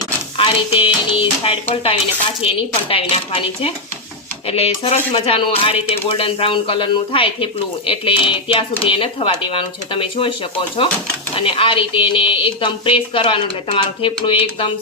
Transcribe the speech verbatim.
આ રીતે એની સાઈડ પલટાવીને પાછી એની પલટાવી નાખવાની છે એટલે સરસ મજાનું આ રીતે ગોલ્ડન બ્રાઉન કલરનું થાય થેપલું એટલે ત્યાં સુધી એને થવા દેવાનું છે, તમે જોઈ શકો છો। અને આ રીતે એને એકદમ પ્રેસ કરવાનું એટલે તમારું થેપલું એકદમ